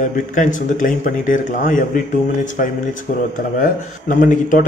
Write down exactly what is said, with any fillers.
Bitcoins வந்து claim பண்ணிகிட்டே இருக்கலாம் எவ்ரி டூ மினிட்ஸ் ஃபைவ் மினிட்ஸ்க்கு ஒரு தடவை. நம்ம இன்னைக்கு டோட்டல்